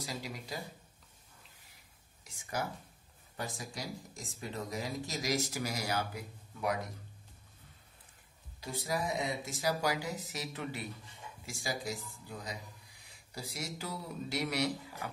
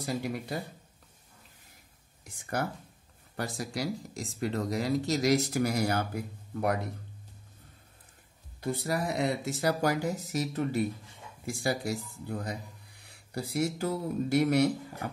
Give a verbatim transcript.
Centimetre इसका पर second speed हो गया, यानी कि रेस्ट में है यहाँ पे बॉडी। दूसरा तीसरा पॉइंट है सी टू डी, तीसरा केस जो है, तो सी टू डी में